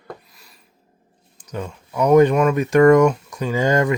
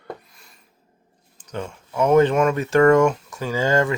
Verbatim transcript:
So always want to be thorough, clean everything.